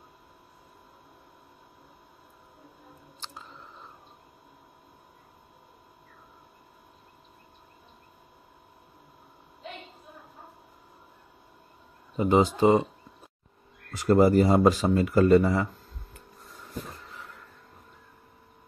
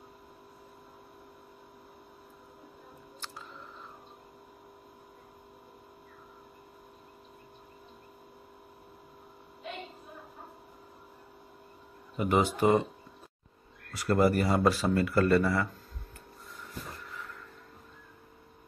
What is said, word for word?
तो दोस्तों उसके बाद यहाँ पर सबमिट कर लेना है।